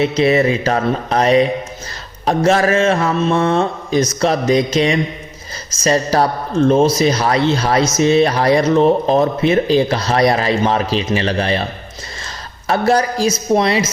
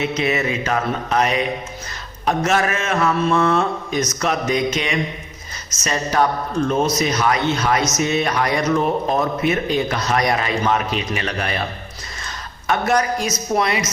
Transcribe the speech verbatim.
के रिटर्न आए। अगर हम इसका देखें सेटअप लो से हाई, हाई से हायर लो और फिर एक हायर हाई मार्केट ने लगाया। अगर इस पॉइंट